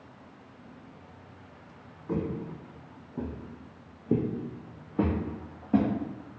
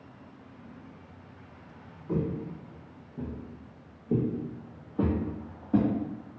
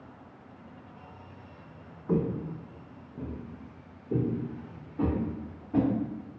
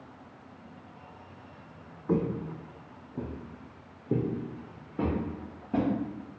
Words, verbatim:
(no speech)